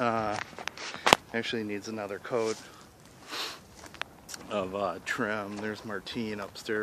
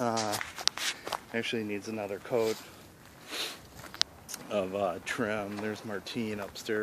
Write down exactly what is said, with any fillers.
Uh, actually needs another coat of uh, trim. There's Martine upstairs.